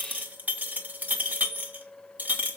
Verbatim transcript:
(no speech)